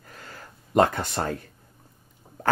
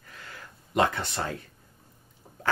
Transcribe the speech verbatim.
like I say,